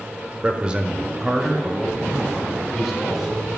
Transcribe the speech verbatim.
Representative Carter, please call.